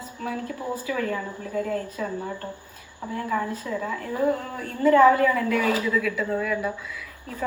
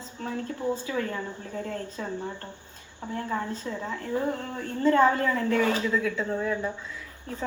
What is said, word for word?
എനിക്ക് പോസ്റ്റ് വഴിയാണ് പുള്ളിക്കാരി അയച്ചു തന്നത് കേട്ടോ. അപ്പോൾ ഞാൻ കാണിച്ചു തരാം. ഇത് ഇന്ന് രാവിലെയാണ് എൻ്റെ കയ്യിൽ ഇത് കിട്ടുന്നത്. കണ്ടോ, ഈ